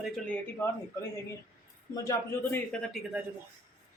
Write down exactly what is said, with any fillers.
ਚੋਂ ਲੇਟ ਹੀ ਬਾਹਰ ਨਿਕਲੇ ਹੈਗੇ। ਮੈਂ ਜਪ ਜੋਤ ਨਹੀਂ ਕਦਾ ਟਿਕਦਾ ਜਦੋਂ